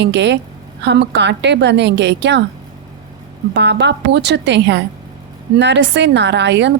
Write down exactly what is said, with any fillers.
हम कांटे बनेंगे क्या? बाबा पूछते हैं। नर से नारायण